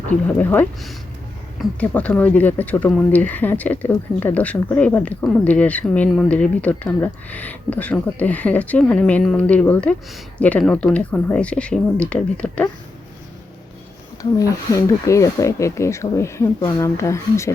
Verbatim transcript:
কীভাবে হয়। তো প্রথমে ওইদিকে একটা ছোটো মন্দির আছে, তো ওখানটা দর্শন করে এবার দেখো মন্দিরের মেন মন্দিরের ভিতরটা আমরা দর্শন করতে যাচ্ছি, মানে মেন মন্দির বলতে যেটা নতুন এখন হয়েছে সেই মন্দিরটার ভিতরটা। প্রথমে ঢুকেই দেখো একে একে সবাই প্রণামটা